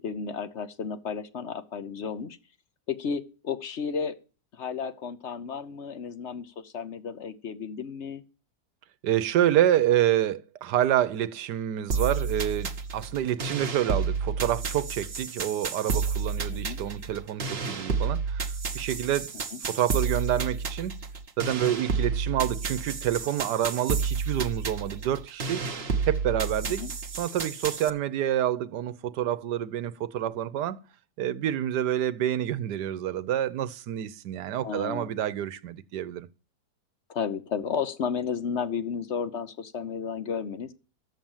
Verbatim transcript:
evinde arkadaşlarınla paylaşman apayrı güzel olmuş. Peki o kişiyle hâlâ kontağın var mı? En azından bir sosyal medyadan ekleyebildim mi? Eee, şöyle, eee, hâlâ iletişimimiz var. Eee, aslında iletişimi de şöyle aldık: Fotoğraf çok çektik. O araba kullanıyordu, Hı hı. işte, onun telefonu çok iyi falan. Bir şekilde Hı hı. fotoğrafları göndermek için zaten böyle ilk iletişimi aldık. Çünkü telefonla aramalık hiçbir durumumuz olmadı. dört kişi hep Hı beraberdik. hı. Sonra tabii ki sosyal medyaya aldık. Onun fotoğrafları, benim fotoğraflarım falan. Eee, birbirimize böyle beğeni gönderiyoruz arada. "Nasılsın, iyisin?" yani o kadar ama Ha. bir daha görüşmedik diyebilirim. Tabii, tabii. Olsun ama en azından birbirinizi oradan sosyal medyadan görmeniz